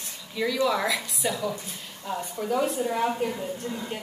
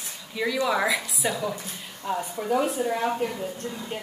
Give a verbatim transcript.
here you are. So uh, for those that are out there that didn't get